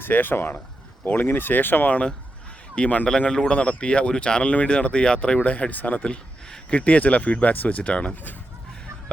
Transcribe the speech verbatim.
ശേഷമാണ് പോളിങ്ങിന് ശേഷമാണ് ഈ മണ്ഡലങ്ങളിലൂടെ നടത്തിയ ഒരു ചാനലിന് വേണ്ടി നടത്തിയ യാത്രയുടെ അടിസ്ഥാനത്തിൽ കിട്ടിയ ചില ഫീഡ്ബാക്സ് വെച്ചിട്ടാണ്